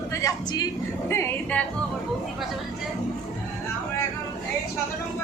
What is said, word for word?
যাচ্ছি এই দেখো আমার বৌদির পাশে বসেছে আমরা এখন এই সতেরো নম্বর